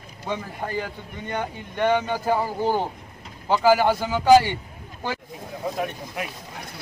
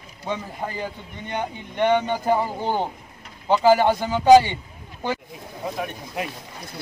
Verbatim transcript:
وما الحياة الدنيا إلا متاع الغرور. وقال عز من قائل